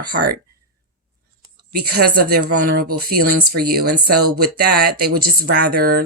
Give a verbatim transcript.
heart because of their vulnerable feelings for you. And so with that, they would just rather